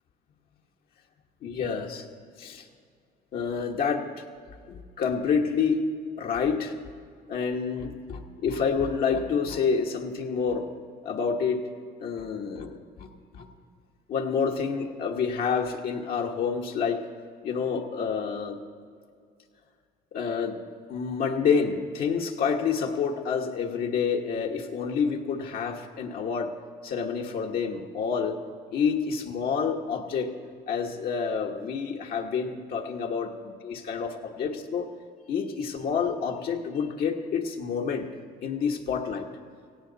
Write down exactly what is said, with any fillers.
Yes, uh, that completely right. And if I would like to say something more about it, uh, one more thing uh, we have in our homes, like, you know, uh, uh, mundane things quietly support us every day. Uh, if only we could have an award ceremony for them all, each small object, as uh, we have been talking about these kind of objects, so each small object would get its moment in the spotlight.